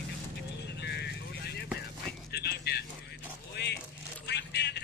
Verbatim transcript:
Câu đánh nhé, phải là phanh. Đến đâu kìa? Ôi, phanh đen.